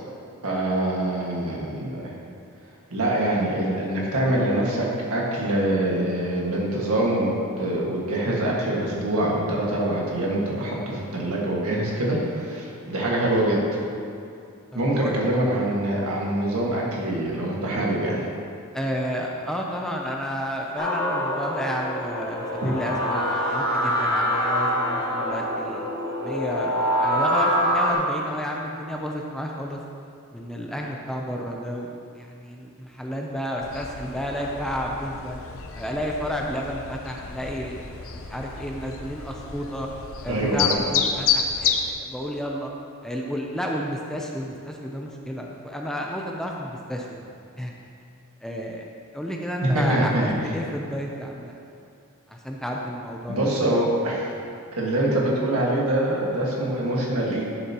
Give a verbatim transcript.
آه لا يعني إن- انك تعمل لنفسك اكل بانتظام وت- وتجهز اكل الاسبوع او تلات اربع ايام وتبقى حاطه في التلاجة وجاهز كده. دي حاجة حلوة جدا. ممكن اكلمك عن عن نظام اكلي لو انت حابب يعني. اه آه طبعا انا فعلا الموضوع ده يا عم مسبب لي ازمه كبيره جدا يا عم. انا وزني وصل دلوقتي مية، انا داخل في مية واربعين اهو يا عم. الدنيا باظت معايا خالص من الاكل بتاع بره ده، ويعني المحلات بقى استسهل بقى الاقي بتاع بيتزا، الاقي فرع بلبن فتح، الاقي مش عارف ايه منزلين قشطوطه، ايوه بتاع فول فتح. بقول يلا ال- وال- لا والبيستاشيو، البيستاشيو ده مشكله. انا نقطه ضعف البيستاشيو. آه، قول لي كده انت عملت ايه في الدايت يا عم عشان تعدي الموضوع ده؟ بص، هو اللي انت بتقول عليه ده ده اسمه ايموشنال